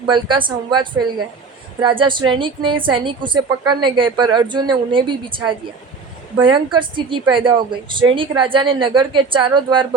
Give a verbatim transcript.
बल का संवाद फैल गया। राजा श्रेणिक ने सैनिक उसे पकड़ने गए पर अर्जुन ने उन्हें भी बिछा दिया। भयंकर स्थिति पैदा हो गई। श्रेणिक राजा ने नगर के चारों द्वार